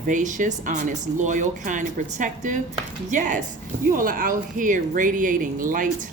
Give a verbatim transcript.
Vivacious, honest, loyal, kind, and protective. Yes, you all are out here radiating light,